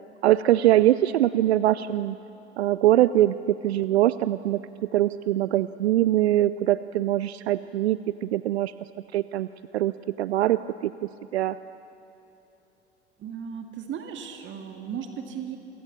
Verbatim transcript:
А вот скажи, а есть еще, например, в вашем, э, городе, где ты живешь, там, например, какие-то русские магазины, куда ты можешь сходить, и где ты можешь посмотреть там какие-то русские товары, купить для себя? А, ты знаешь, э, может быть, и